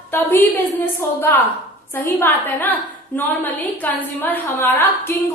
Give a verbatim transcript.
तभी बिजनेस होगा। सही बात है ना। नॉर्मली कंज्यूमर हमारा किंग